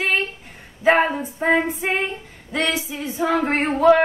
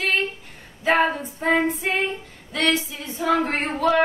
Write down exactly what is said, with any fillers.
That looks fancy. This is hungry world.